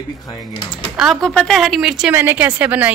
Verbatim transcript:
भी खाएंगे हम। आपको पता है हरी मिर्ची मैंने कैसे बनाई?